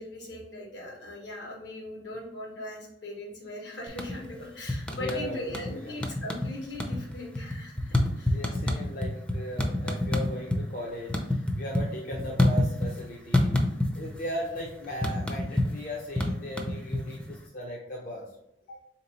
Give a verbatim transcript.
We'll be saying that, uh, uh, yeah, we don't want to ask parents wherever we have to go. But in Yeah, reality, it's completely different. yes, same like uh, if you are going to college, you have taken the bus facility. uh, They are like ma- mandatory are saying they need you need to select the bus.